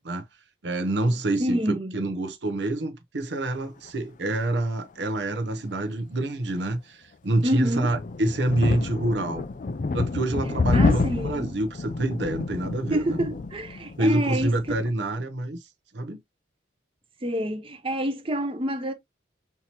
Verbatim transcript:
né? É, não sei se foi porque Sim. não gostou mesmo, porque se ela, se era, ela era da cidade grande, né? Não tinha essa, Uhum. esse ambiente rural. Tanto que hoje ela trabalha no Ah, Banco do sim. Brasil, para você ter ideia, não tem nada a ver, né? Fez o É curso de isso que eu veterinária, mas, sabe? sei. É isso que é um- uma das